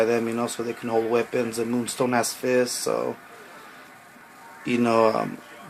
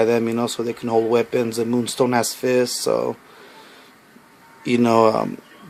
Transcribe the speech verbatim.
them, you know, so they can hold weapons. And Moonstone has fists, so, you know, um,